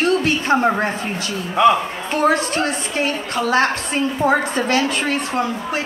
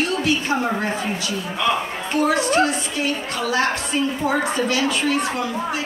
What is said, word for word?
You become a refugee, forced to escape collapsing ports of entries from which